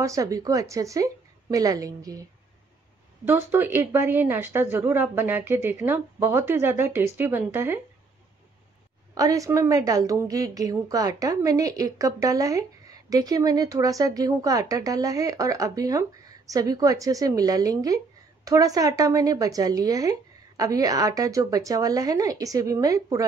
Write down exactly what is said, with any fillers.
और सभी को अच्छे से मिला लेंगे। दोस्तों एक बार ये नाश्ता ज़रूर आप बना के देखना, बहुत ही ज़्यादा टेस्टी बनता है। और इसमें मैं डाल दूंगी गेहूं का आटा। मैंने एक कप डाला है। देखिए मैंने थोड़ा सा गेहूं का आटा डाला है और अभी हम सभी को अच्छे से मिला लेंगे। थोड़ा सा आटा मैंने बचा लिया है। अब ये आटा जो बचा वाला है ना, इसे भी मैं पूरा